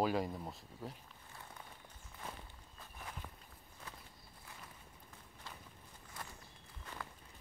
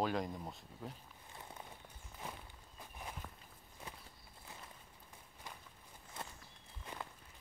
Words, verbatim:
올려 있는 모습이고요.